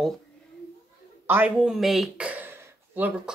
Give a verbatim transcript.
I will make blubber